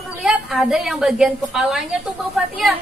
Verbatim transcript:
Lihat ada yang bagian kepalanya tuh Mbak Fathia.